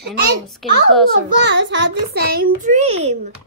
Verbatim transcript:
I know, and it's getting all closer. All of us had the same dream.